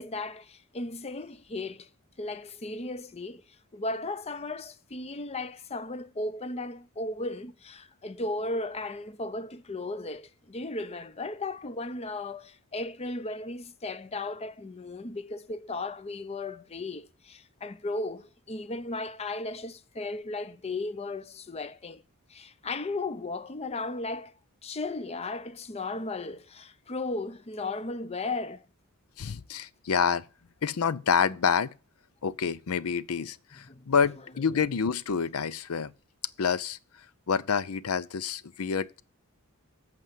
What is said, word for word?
That insane heat. Like, seriously, Vardha summers feel like someone opened an oven door and forgot to close it. Do you remember that one uh, April when we stepped out at noon because we thought we were brave? And bro, even my eyelashes felt like they were sweating. And you were walking around like, chill, yeah, it's normal. Bro, normal where? Yeah, it's not that bad. Okay, maybe it is. But you get used to it, I swear. Plus, Vardha heat has this weird